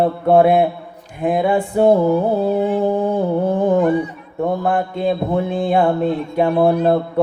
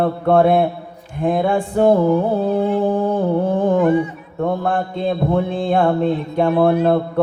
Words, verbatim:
করে হে রাসূল তোমাকে ভুলি আমি কেমন